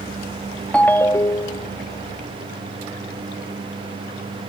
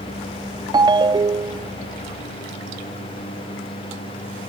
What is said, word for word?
(no speech)